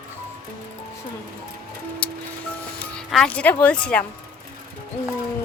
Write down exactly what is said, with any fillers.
আর যেটা বলছিলাম